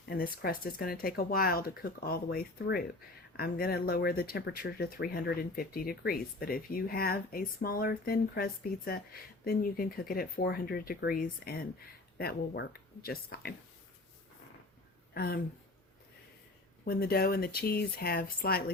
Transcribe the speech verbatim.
and this crust is going to take a while to cook all the way through. I'm going to lower the temperature to three hundred fifty degrees, but if you have a smaller thin crust pizza, then you can cook it at four hundred degrees and that will work just fine. Um, when the dough and the cheese have slightly